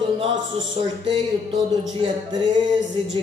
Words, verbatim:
O nosso sorteio todo dia treze de